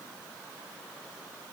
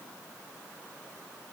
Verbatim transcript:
(no speech)